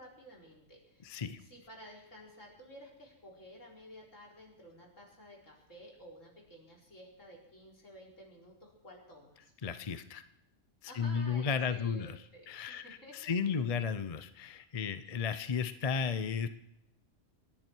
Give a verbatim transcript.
Rápidamente, Sí. si para descansar tuvieras que escoger a media tarde entre una taza de café o una pequeña siesta de quince, veinte minutos, ¿cuál tomas? La siesta, sin Ah, lugar a dudas, excelente. sin lugar a dudas. Eh, la siesta es